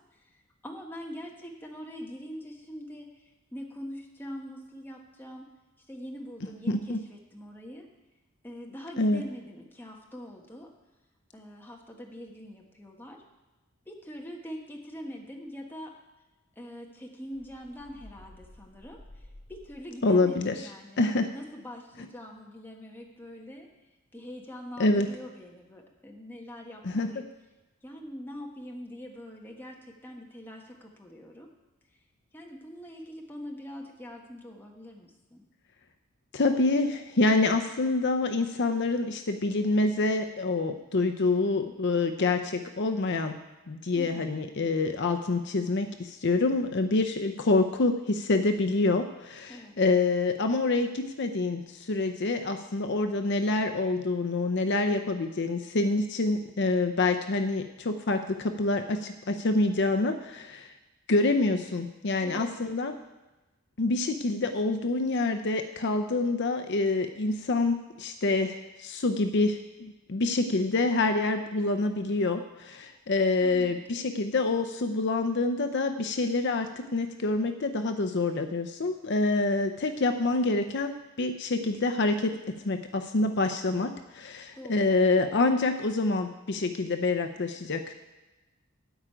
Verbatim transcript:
Ama ben gerçekten oraya girince şimdi ne konuşacağım, nasıl yapacağım? İşte yeni buldum, yeni keşfettim orayı. Ee, daha Evet. gidemedim, iki hafta oldu. Ee, haftada bir gün yapıyorlar. Bir türlü denk getiremedim ya da e, çekincemden herhalde sanırım. Bir türlü gidemedim Olabilir. yani. Nasıl başlayacağımı bilememek böyle bir Evet. heyecanlandırıyor beni. Böyle, neler yapmalıyım, yani ne yapayım diye böyle gerçekten bir telaşa kapılıyorum. Yani bununla ilgili bana birazcık yardımcı olabilir misin? Tabii, yani, aslında insanların, işte, bilinmeze o duyduğu, ııı, gerçek olmayan Hı diye, hı. hani, eee, altını çizmek istiyorum, eee, bir korku hissedebiliyor. Evet. Eee, ama oraya gitmediğin sürece aslında orada neler olduğunu, neler yapabileceğini, senin için, eee, belki, hani, çok farklı kapılar açıp açamayacağını göremiyorsun. Yani, Evet. aslında bir şekilde olduğun yerde kaldığında, eee, insan, işte, su gibi bir şekilde her yer bulanabiliyor. Eee, bir Evet. şekilde o su bulandığında da bir şeyleri artık net görmekte daha da zorlanıyorsun. Eee, tek yapman gereken bir şekilde hareket etmek, aslında başlamak. Doğru. Eee, ancak o zaman bir şekilde berraklaşacak.